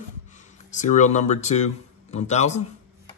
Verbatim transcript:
Serial number two, one thousand.